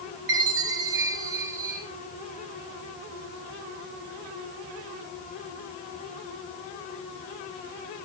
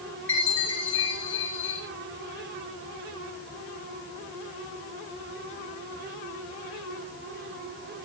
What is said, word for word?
(no speech)